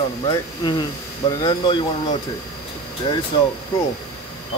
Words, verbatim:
on them, right? Mm-hmm. But an end mill, you want to rotate. Okay, so cool.